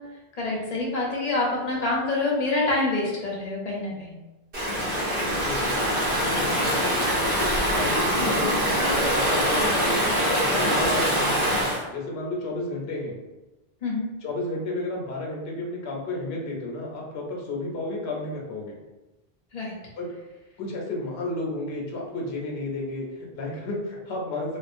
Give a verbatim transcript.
Correct, सही बात है कि आप अपना काम कर रहे हो और मेरा टाइम वेस्ट कर रहे हो कहीं न कहीं। जैसे मान लो चौबीस घंटे हैं, हुँ, चौबीस घंटे में अगर आप बारह घंटे भी अपने काम को अहमियत देते हो ना, आप प्रॉपर सो भी पाओगे, काम भी कर पाओगे। राइट। बट कुछ ऐसे महान लोग होंगे जो आपको जीने नहीं देंगे, लाइक आप मान सक